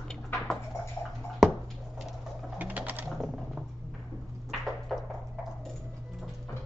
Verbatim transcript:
(no speech)